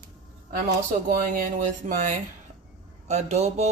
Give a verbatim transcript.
I'm also going in with my adobo